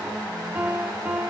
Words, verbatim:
(no speech)